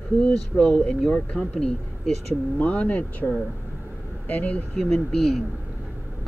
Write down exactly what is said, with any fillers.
whose role in your company is to monitor any human being